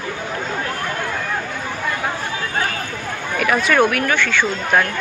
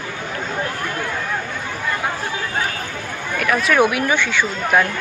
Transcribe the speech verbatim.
এটা হচ্ছে রবীন্দ্র শিশু উদ্যান।